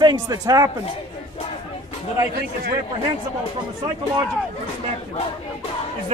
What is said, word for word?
things that's happened that I think is reprehensible from a psychological perspective is that